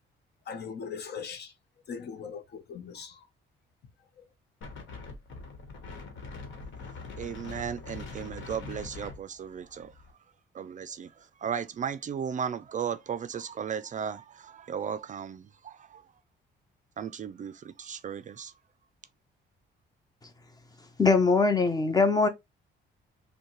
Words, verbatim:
and you'll be refreshed. Thank you, man of God. God bless you. Amen and amen. God bless you, Apostle Victor. God bless you. All right, mighty woman of God, Prophetess Coletta, you're welcome. Come to you briefly to share with us. Good morning. Good morning.